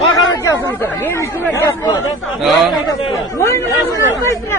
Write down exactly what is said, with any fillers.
Bakalım gelsin sen. Neymiş bu? Gel. Tamam.